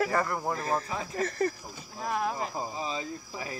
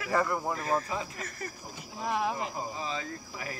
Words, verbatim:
You haven't won in a long time. No, I haven't. Oh, you